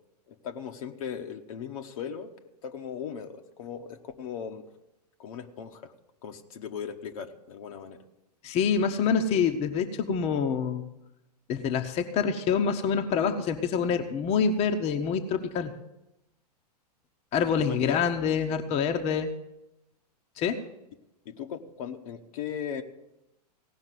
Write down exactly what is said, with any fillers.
Está como siempre el, el mismo suelo, está como húmedo, es como, es como, como una esponja, como si, si te pudiera explicar de alguna manera. Sí, más o menos sí. Desde hecho, como desde la sexta región, más o menos para abajo, se empieza a poner muy verde y muy tropical. Árboles Imagínate. grandes, harto verde. ¿Sí? ¿Y, y tú cu- cuando, en qué?